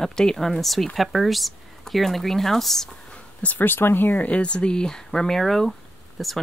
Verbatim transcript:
update on the sweet peppers here in the greenhouse. This first one here is the Romero. This one